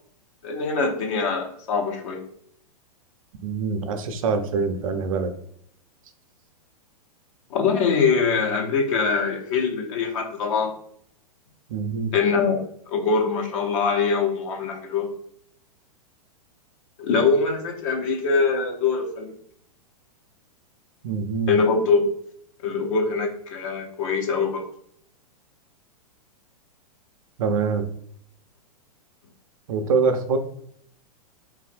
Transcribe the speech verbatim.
لأن هنا الدنيا صعبة شوي. مم. عايز تشتغل في في أنهي بلد؟ والله أمريكا حلم أي حد طبعا، مم. لأن أجور ما شاء الله عالية ومعاملة حلوة. لو ما نفعتش أمريكا دول الخليج، مم. لأن برضه الأجور هناك آه، كويسة أوي برضه. تمام. وتقدر تحط